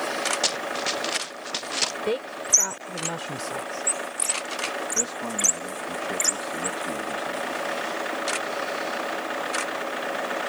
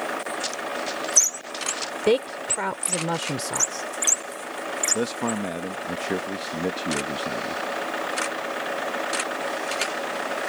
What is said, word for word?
Baked trout with mushroom sauce. This format I cheerfully submit to you every Sunday.